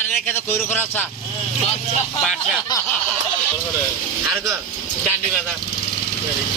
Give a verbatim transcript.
kuru kerasa, baca, harga dan di mana?